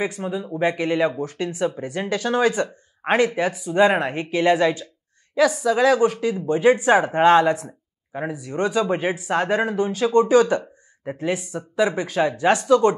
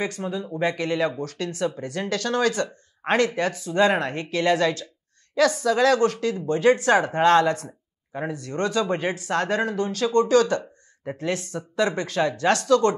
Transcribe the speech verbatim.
Effects मधून उभ्या केलेल्या गोष्टींचं प्रेझेंटेशन व्हायचं आणि त्यात सुधारणा हे केल्या जायच्या। या सगळ्या गोष्टीत बजेटचा अडथळा आलाच नाही, कारण झिरोचं बजेट साधारण दोनशे कोटी होतं, त्यातले सत्तर पेक्षा जास्त कोटी